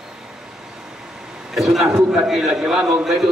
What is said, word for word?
Es una ruta que la llevamos, de hecho,